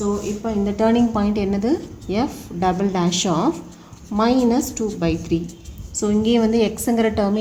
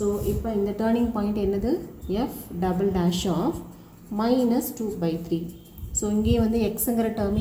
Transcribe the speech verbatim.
So இப்போ இந்த turning point என்னது, F double dash of minus two by three. So இங்கே வந்து எக்ஸுங்கிற டேர்ம்